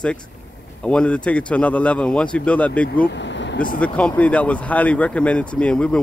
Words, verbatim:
six. I wanted to take it to another level, and once we build that big group, this is a company that was highly recommended to me, and we've been